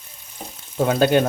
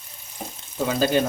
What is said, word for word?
இப்போ வெண்டைக்காய்